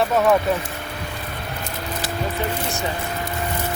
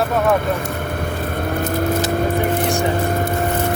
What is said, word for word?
Набагато веселіше.